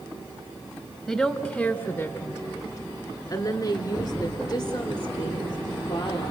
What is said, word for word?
They don't care for their content, and then they use the dishonest gains to buy